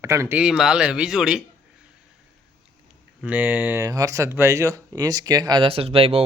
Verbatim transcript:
અટાણે ટીવીમાં હાલે વીજળી ને હર્ષદભાઈ જો ઈંચ કે આ હર્ષદભાઈ બહુ